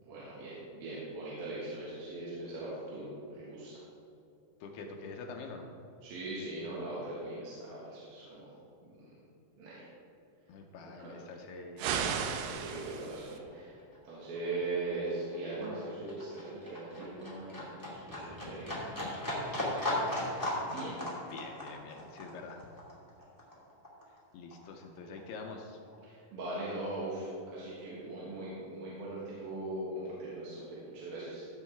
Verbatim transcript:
Bueno, bien, bien, bonita elección, eso sí es pensar a futuro, me gusta. ¿Tú qué, tú qué ese también o no? Sí, sí, no, la otra también estaba, eso es como, mm, nah, Muy paila nunca, estarse. sí, no sé. Entonces, y además yo soy extranjero, no, no soy extranjero, no soy extranjero. Bien, Bien, bien, bien. Sí, es verdad. Listos. Entonces ahí quedamos. vale, no, uf, casi muy, muy, muy buen tipo compartir con esto, hombre, muchas gracias.